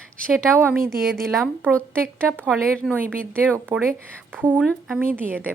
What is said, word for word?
সেটাও আমি দিয়ে দিলাম। প্রত্যেকটা ফলের নৈবেদ্যের ওপরে ফুল আমি দিয়ে দেব।